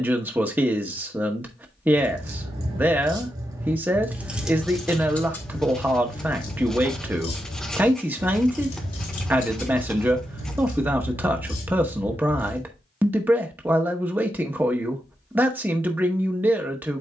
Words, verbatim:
vengeance was his, and yes, there, he said, is the ineluctable hard fact you wake to. Katie's fainted, added the messenger, not without a touch of personal pride. Debrett while I was waiting for you. That seemed to bring you nearer to